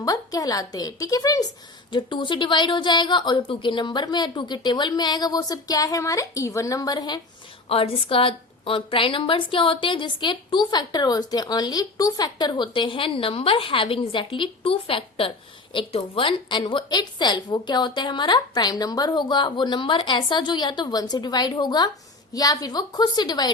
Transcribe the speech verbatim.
Number कहलाते हैं। ठीक है फ्रेंड्स, जो टू से डिवाइड हो जाएगा और जो टू के नंबर में टू के टेबल में आएगा वो सब क्या है, हमारे इवन नंबर है। और जिसका और प्राइम नंबर्स क्या होते हैं, जिसके टू फैक्टर होते हैं, ओनली टू फैक्टर होते हैं number having exactly two factor, एक तो वन एंड वो इटसेल्फ, वो क्या होता है हमारा प्राइम नंबर होगा। वो नंबर ऐसा जो या तो वन से डिवाइड होगा या फिर वो खुद से डिवाइड